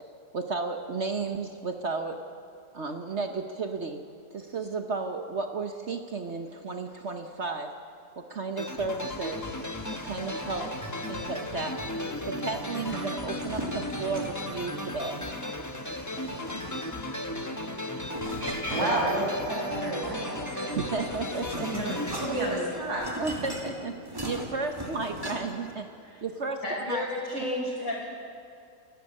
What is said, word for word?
without names, without um, negativity. This is about what we're seeking in twenty twenty-five. What kind of services, what kind of help, things like that. So Kathleen, I'm going to open up the floor with you today. Wow. You're first, my friend. You're first. Have you ever changed